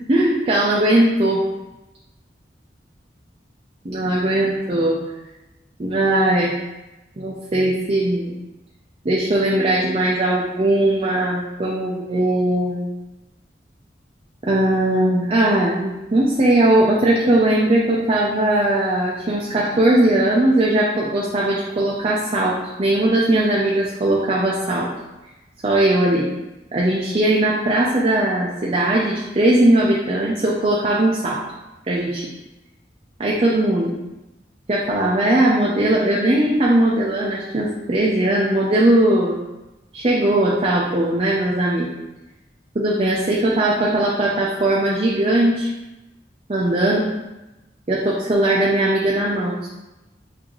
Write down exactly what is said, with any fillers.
Que ela não aguentou. Não aguentou. Ai, não sei se. Deixa eu lembrar de mais alguma. Vamos ver. Ah, ah, não sei. A outra que eu lembro é que eu tava. Tinha uns quatorze anos, eu já co- gostava de colocar salto. Nenhuma das minhas amigas colocava salto. Só eu ali. A gente ia ali na praça da cidade, de treze mil habitantes, eu colocava um salto pra gente ir. Aí todo mundo já falava, é, a modelo, eu nem tava modelando, acho que tinha uns treze anos, o modelo chegou, tal, povo, né, meus amigos. Tudo bem, eu sei que eu tava com aquela plataforma gigante andando, e eu tô com o celular da minha amiga na mão.